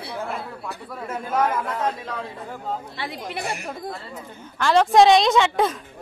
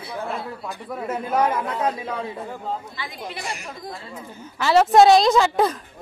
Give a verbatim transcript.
అదొకసారి షర్ట్